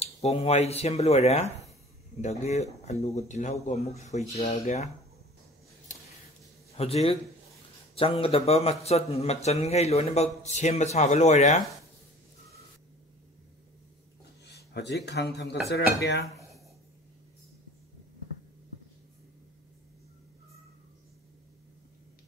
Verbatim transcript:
Pong hoai xem belo ya. Dagi alu ketil hau ko amuk foi chiraga. Hojik chang daba machat machan ngai lo ni bak xem ba cha belo ya. Hojik khang tham ka chiraga.